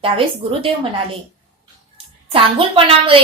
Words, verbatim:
त्यावेळेस गुरुदेव म्हणाले, चांगुलपणामुळे